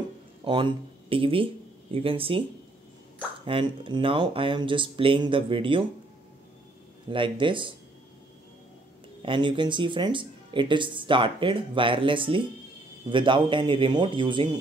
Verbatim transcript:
on T V, you can see. And now I am just playing the video like this, and you can see friends, it is started wirelessly without any remote, using